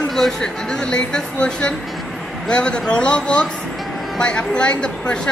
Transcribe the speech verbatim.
version, and this is the latest version where the roller works by applying the pressure